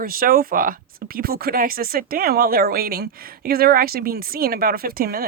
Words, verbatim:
sofa so people could actually sit down while they were waiting, because they were actually being seen about a fifteen minute